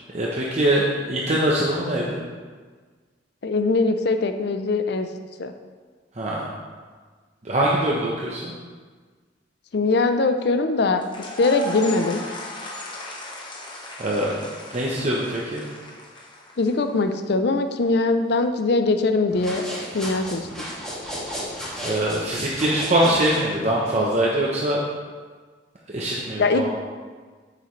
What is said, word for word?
E, peki İTE'nin açılımı neydi? İzmir Yüksek Teknoloji Enstitüsü. Ha. Hangi bölümde okuyorsun? Kimyada okuyorum da isteyerek girmedim. Ee, ne istiyordun peki? Fizik okumak istiyordum ama kimyadan fiziğe geçerim diye kimya seçtim. Ee, fizik birinci puan şey miydi? Daha mı fazlaydı yoksa eşit miydi? Ya ilk,